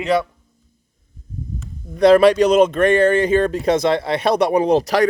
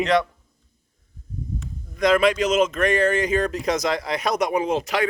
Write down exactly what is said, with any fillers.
Yep. There might be a little gray area here because I, I held that one a little tighter.